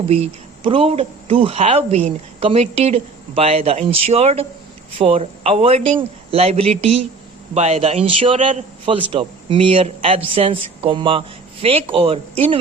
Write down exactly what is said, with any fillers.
be proved to have been committed by the insured for avoiding liability by the insurer, full stop. Mere absence, comma, fake or invalid